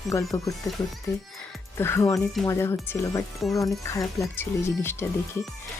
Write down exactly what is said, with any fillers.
গল্প করতে করতে। তো অনেক মজা হচ্ছিলো, বাট ওর অনেক খারাপ লাগছিলো এই জিনিসটা দেখে।